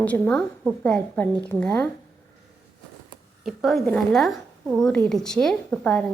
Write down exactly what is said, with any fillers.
கொஞ்சமாக உப்பு ஆட் பண்ணிக்கோங்க. இப்போ இது நல்லா ஊறிடுச்சு. இப்போ பாருங்கள்.